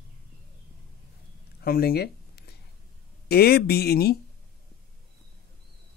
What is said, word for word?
हम लेंगे A B यानी